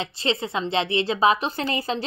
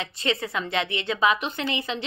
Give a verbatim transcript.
अच्छे से समझा दिए। जब बातों से नहीं समझे